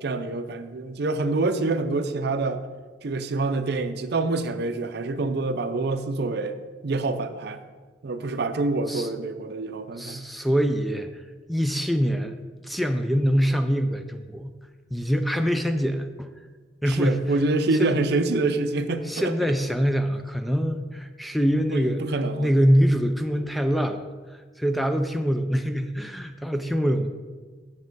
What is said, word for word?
这样的一个感觉。就是很多其实很多其他的这个西方的电影，其实到目前为止还是更多的把俄罗斯作为一号反派，而不是把中国作为美国的一号反派。所以一七年降临能上映在中国，已经还没删减。我我觉得是一件很神奇的事情。现在想想，可能是因为那个不可能那个女主的中文太烂了，所以大家都听不懂那个，大家都听不懂